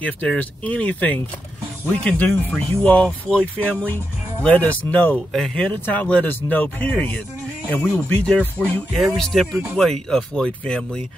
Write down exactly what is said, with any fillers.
If there's anything we can do for you all, Floyd family, let us know ahead of time. Let us know, period. And we will be there for you every step of the way, uh, Floyd family.